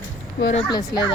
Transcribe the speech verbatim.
వేరే ప్లేస్ లేదా?